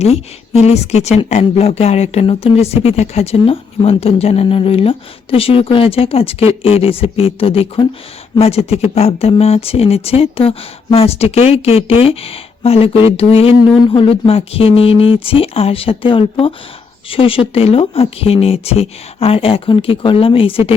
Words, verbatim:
মিলিস kitchen and ব্লগে আর একটা নতুন রেসিপি দেখার জন্য নিমন্ত্রণ জানানো রইল। তো শুরু করা যাক আজকের এই রেসিপি। তো দেখুন বাজার থেকে পাবদা মাছ এনেছে, তো মাছটিকে কেটে ভালো করে ধুয়ে নুন হলুদ মাখিয়ে নিয়ে নিয়েছি, আর সাথে অল্প সরষের তেলও মাখিয়ে নিয়েছি। আর এখন কি করলাম, এই সেটে